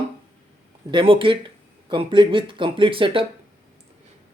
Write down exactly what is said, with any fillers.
demo kit complete with complete setup.